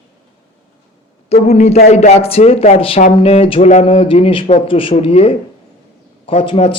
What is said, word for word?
তবু নিতাই ডাকছে, তার সামনে ঝোলানো জিনিসপত্র সরিয়ে খচমচ